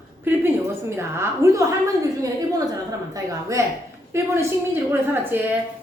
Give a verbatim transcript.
필리핀 영어 씁니다. 우리도 할머니들 중에는 일본어 잘하는 사람 많다 이가. 왜? 일본에 식민지를 오래 살았지.